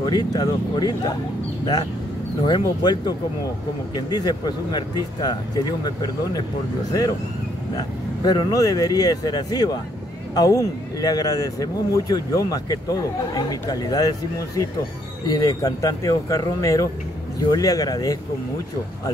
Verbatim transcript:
Ahorita, dos, ahorita, ¿verdad? Nos hemos vuelto como, como quien dice, pues un artista, que Dios me perdone, por diosero, ¿verdad? Pero no debería de ser así, va. Aún le agradecemos mucho, yo más que todo, en mi calidad de Simoncito y de cantante Oscar Romero, yo le agradezco mucho a